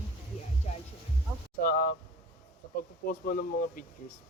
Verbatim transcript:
Yeah, charge. Okay. Sa, sa pagpo-post mo ng mga videos,